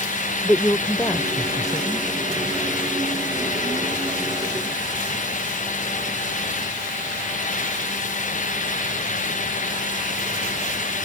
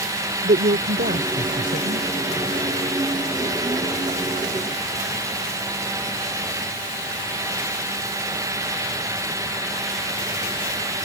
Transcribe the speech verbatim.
But you'll come back, fifty-seven?